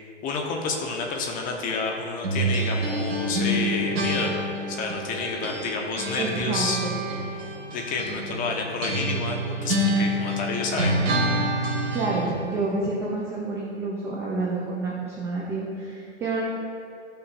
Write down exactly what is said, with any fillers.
Uno con, pues, con una persona nativa, uno no tiene, digamos, eh, miedo, ¿no? O sea, no tiene, digamos, nervios Claro, de que de pronto lo vayan a corregir o algo, pues porque como tal ellos saben. claro, yo me siento más segura incluso hablando con una persona nativa. Pero